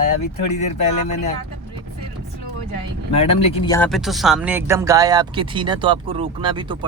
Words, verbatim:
अभी थोड़ी देर पहले मैंने स्लो हो जाएगी मैडम, लेकिन यहाँ पे तो सामने एकदम गाय आपकी थी ना, तो आपको रोकना भी तो